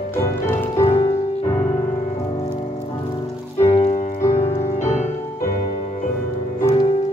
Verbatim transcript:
(no speech)